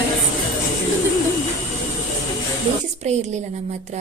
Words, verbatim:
ಬೇಚಿ spray ಇರಲಿಲ್ಲ ನಮ್ಮ ಹತ್ರ.